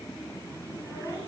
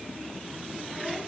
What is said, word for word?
(no speech)